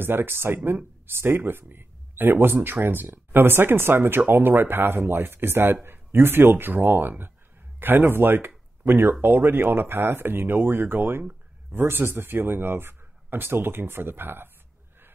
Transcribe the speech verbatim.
that excitement stayed with me and it wasn't transient. Now, the second sign that you're on the right path in life is that you feel drawn, kind of like when you're already on a path and you know where you're going versus the feeling of, I'm still looking for the path.